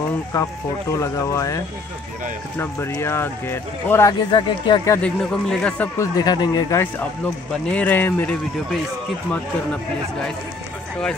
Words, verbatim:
उनका फोटो लगा हुआ है, कितना बढ़िया गेट। और आगे जाके क्या क्या देखने को मिलेगा सब कुछ दिखा देंगे गाइस। आप लोग बने रहे मेरे वीडियो पे, स्किप मत करना प्लीज़ गाइस। तो